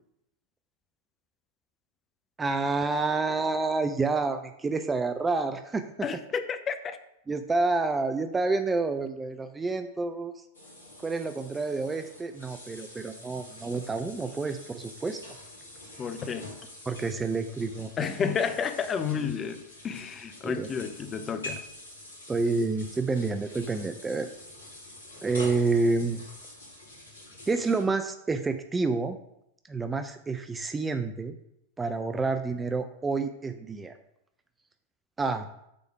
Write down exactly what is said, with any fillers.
Ah, ya, me quieres agarrar. Yo estaba, yo estaba viendo lo de los vientos. ¿Cuál es lo contrario de oeste? No, pero, pero no, no bota humo, pues, por supuesto. ¿Por qué? Porque es eléctrico. Muy bien. Aquí, aquí te toca. Estoy, estoy pendiente, estoy pendiente. A ver. Eh, ¿Qué es lo más efectivo, lo más eficiente para ahorrar dinero hoy en día? A.